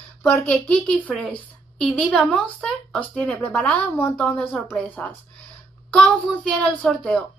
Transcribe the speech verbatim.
porque Kiki Fresh y Diva Monster os tiene preparada un montón de sorpresas. ¿Cómo funciona el sorteo?